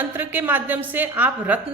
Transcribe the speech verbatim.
तंत्र के माध्यम से आप रत्न